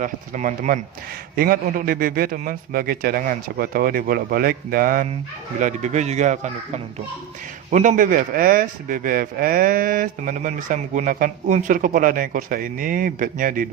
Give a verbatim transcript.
teman-teman. Ingat untuk D B B teman sebagai cadangan, siapa tahu dia bolak-balik dan bila di B B juga akan bukan untung. Untung B B F S, B B F S teman-teman bisa menggunakan unsur kepala dan ekor saya ini, bednya di